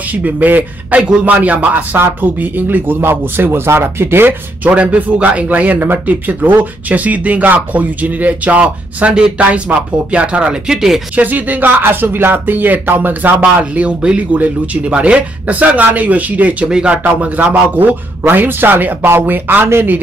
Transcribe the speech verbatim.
ရှိပေမဲ့အဲ့ဂိုးသမားနေရာမှာအစားထိုးပြီးအင်္ဂလိပ်ဂိုးသမားကိုစိတ်ဝင်စားတာဖြစ်တယ်ဂျော်ဒန်ဘစ်ဖို့ကအင်္ဂလန်ရဲ့နံပါတ်တစ်ဖြစ်လို့ချက်စီအသင်းကခေါ်ယူခြင်းတဲ့အကြောင်း Sunday Times မှာဖော်ပြထားတာလည်းဖြစ်တယ်ချက်စီအသင်းက Aston Villa အသင်းရဲ့တောင်ပံကစားမလီယွန်ဘေးလီကိုလည်းလူချင်နေပါတယ်၂၅နှစ်ရွယ်ရှိတဲ့ဂျမေကာတောင်ပံကစားမကို Raheem Sterling အပါအဝင်အားနည်းနေ